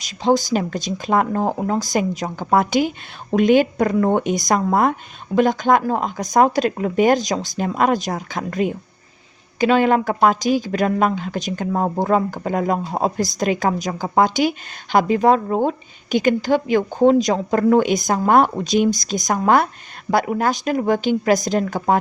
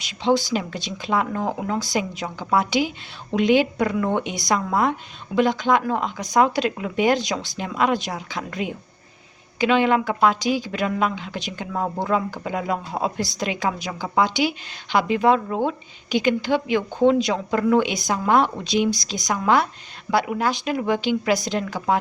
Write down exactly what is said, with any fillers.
Shiphouse nem kajing klat no unong seng jong kapati ulet perno e sangma ubala klat no ah ka sautrik luber jong snem arajar kan rio. Kino yalam kapati kibidan lang ha kajing kan mau buram kabala long ha office tre kam jong kapati ha Bivar Road ki kenthop yo khon jong perno e sangma u James ki sangma but u National Working President kapati